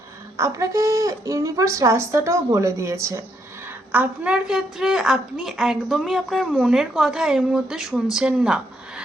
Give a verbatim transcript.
আপনাকে ইউনিভার্স রাস্তাটাও বলে দিয়েছে। আপনার ক্ষেত্রে আপনি একদমই আপনার মনের কথা এই মুহূর্তে শুনছেন না।